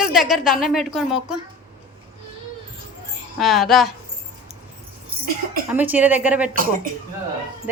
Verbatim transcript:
దగ్గర దండం పెట్టుకొని మొక్కు రా అమ్మ చీర దగ్గర పెట్టుకో.